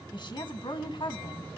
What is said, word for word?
Because she has a brilliant husband.